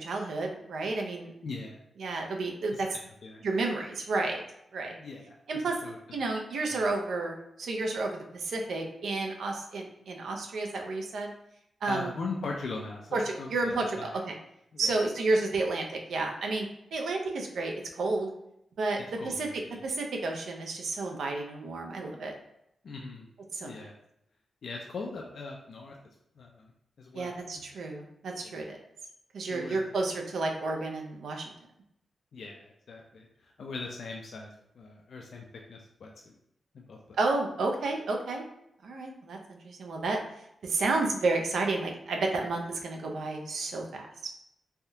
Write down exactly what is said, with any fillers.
childhood, right? I mean, yeah, it'll be th that's your memories, right, right. And plus, you know, yours are over so yours are over the Pacific in Aus in in Austria, is that where you said? Um, Portu you're in Portugal, okay. So so yours is the Atlantic, yeah. I mean, the Atlantic is great, it's cold, but the Pacific the Pacific Ocean is just so inviting and warm, I love it. It's so nice. Yeah, that's true, that's true, it is, 'cause you're you're closer to, like, Oregon and Washington. Oh, okay, okay. Alright, well, that's interesting. Well, that it sounds very exciting, like, I bet that month is gonna go by so fast.